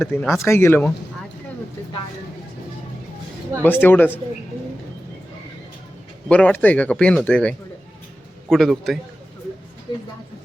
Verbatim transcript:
आज काय गेलं मग? बस तेवढंच. बरं वाटतंय का? पेन होतंय काय? कुठं दुखतंय?